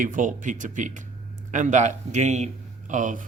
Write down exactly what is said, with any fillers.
volt peak to peak. And that gain of